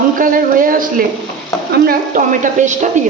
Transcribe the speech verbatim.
brown colour হয়ে আসলে আমরা টমেটো পেস্টটা দিয়ে